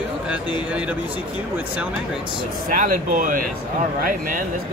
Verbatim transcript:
At the N A W C Q with Salamangreats. With Salad Boys. All right, man. Let's go.